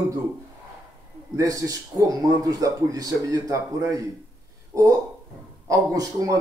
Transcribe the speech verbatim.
nesses comandos da polícia militar por aí. Ou alguns comandos